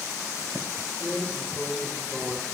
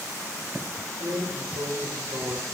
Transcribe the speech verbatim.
(no speech)